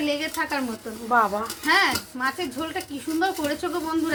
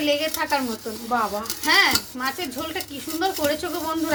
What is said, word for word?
লেগে থাকার মতন। বাবা হ্যাঁ, মাছের ঝোলটা কি সুন্দর করেছো গো বন্ধুরা।